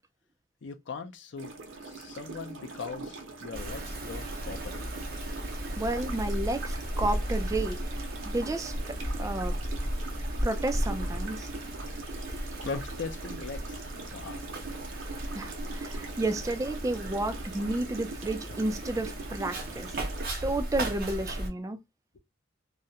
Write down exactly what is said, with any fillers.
You can't sue someone because your legs float properly. Well, my legs copped a break. They just uh, protest sometimes. Protesting legs. Wow. Yesterday, they walked me to the fridge instead of practice. Total rebellion, you know.